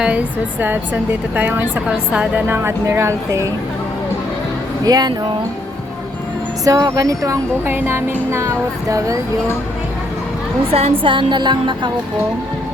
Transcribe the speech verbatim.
Guys, what's that? So, dito tayo ngayon sa kalsada ng Admiralty. Yan oh. So, ganito ang buhay namin na O F W. Kung saan saan na lang nakaupo.